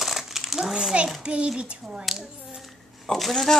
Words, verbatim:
Looks like baby toys. Open it up.